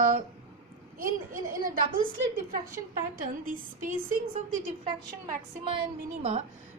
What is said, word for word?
Uh, in, in, in a double slit diffraction pattern, the spacings of the diffraction maxima and minima